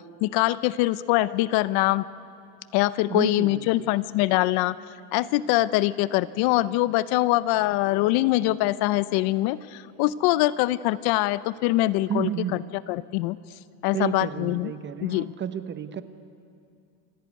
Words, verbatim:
निकाल के फिर उसको एफडी करना या फिर कोई म्यूचुअल हुँ। फंड्स में डालना, ऐसे त तरीके करती हूँ और जो बचा हुआ ब रोलिंग में जो पैसा है सेविंग में, उसको अगर कभी खर्चा आए तो फिर मैं दिल खोल के खर्चा करती हूँ, ऐसा सही बात कह रही हैं, नहीं है। सही कह रहे हैं। जी। आपका जो तरीका